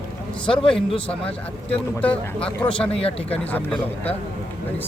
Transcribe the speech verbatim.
सर्व हिंदू समाज अत्यंत आक्रोशाने या ठिकाणी जमलेला होता आणि